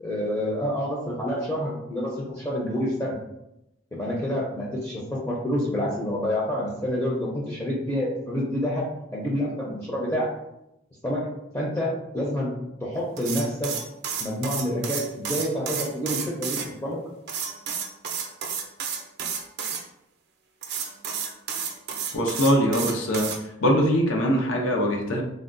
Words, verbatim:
اقعد اصرف عليها في شهر انما اصرفه في شهر اديهولي في سنه، يبقى انا كده ما قدرتش استثمر فلوسي، بالعكس انا ضيعتها السنه دي. لو كنت شريت فيها الفلوس دي ذهب هتجيب لي اكتر من المشروع بتاعك. وصل لك؟ فانت لازم تحط لنفسك مجموعه من الذكاء ازاي انت هتقدر تجيب الفكره دي. وصل لك؟ واصله لي اه بس برضه في كمان حاجه واجهتها